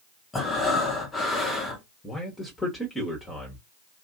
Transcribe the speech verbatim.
Why at this particular time?